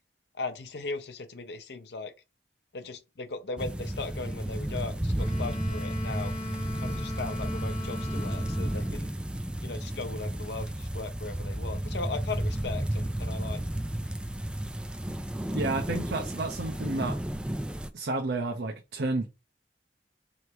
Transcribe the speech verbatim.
And he said he also said to me that it seems like they just they got they went they started going when they were young, just got the budget for it, and now kind of just found like remote jobs to work, so they can, you know, just go all over the world and just work wherever they want, which I, I kind of respect and, and I like. Yeah, I think that's that's something that sadly I've like turned